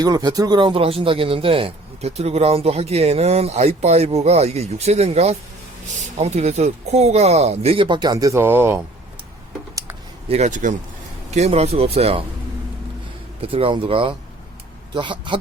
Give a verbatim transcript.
이걸로 배틀그라운드를 하신다고 했는데, 배틀그라운드 하기에는 아이 파이브가 이게 육 세대인가? 아무튼 그래서 코어가 네 개밖에 안 돼서 얘가 지금 게임을 할 수가 없어요. 배틀그라운드가 하,